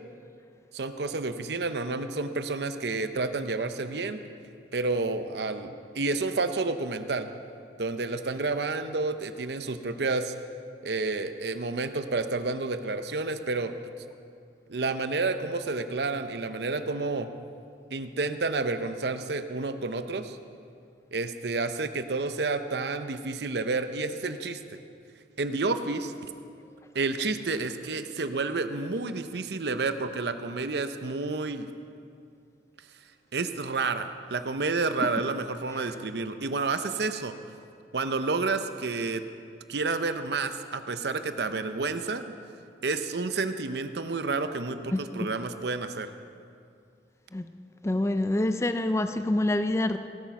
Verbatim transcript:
Son cosas de oficina, normalmente son personas que tratan de llevarse bien, pero al- y es un falso documental, donde lo están grabando, eh, tienen sus propias eh, eh, momentos para estar dando declaraciones, pero la manera como se declaran y la manera como intentan avergonzarse uno con otros, este, hace que todo sea tan difícil de ver, y ese es el chiste. En The Office, el chiste es que se vuelve muy difícil de ver porque la comedia es muy... es rara. La comedia es rara, es la mejor forma de describirlo. Y cuando haces eso, cuando logras que quieras ver más a pesar de que te avergüenza, es un sentimiento muy raro que muy pocos programas pueden hacer. Está bueno, debe ser algo así como la vida